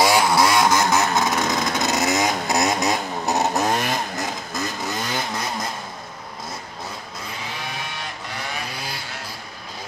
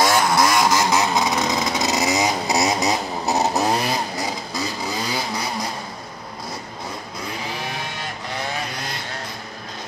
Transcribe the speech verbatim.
(no speech)